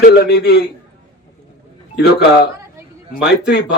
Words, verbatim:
అనేది ఇదొక మైత్రి